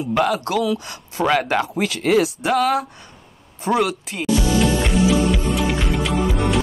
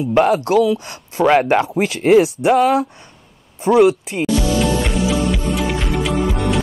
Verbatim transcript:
bagong product, which is the Fruity.